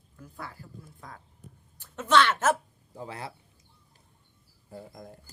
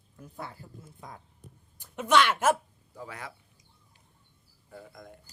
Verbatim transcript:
มันฝาดครับมันฝาดมันฝาดครับต่อไปครับเอออะไร